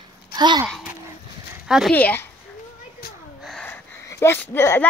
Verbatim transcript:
Up here. Yes, that